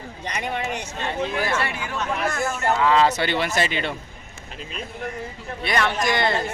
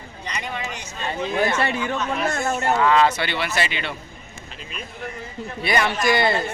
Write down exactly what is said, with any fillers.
sorry one side हिडो हे आमचे